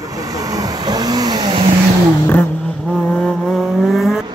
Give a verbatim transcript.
(no speech)